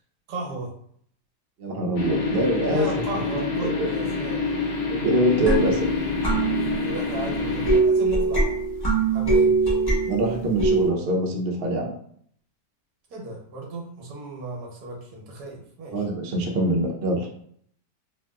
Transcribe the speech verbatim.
قهوة. يا نهار أبيض! لا ده لا آسف. قهوة بُن يا ساتر! كده وأنت للأسف. يا باشا عادي جدًا، لازم نطلع حبايب. أنا رايح أكمّل شغل أصل باسِد في حالي يا عم. إيه ده برضه! مصمم ما ما اكسبكش، أنت خايف، آه يا ماشي. باشا مش هاكمّل بقى، يالّا.